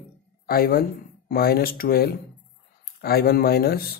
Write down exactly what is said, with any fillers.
I one minus twelve, I one minus